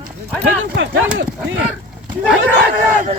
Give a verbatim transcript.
Haydi. Haydi. Haydi.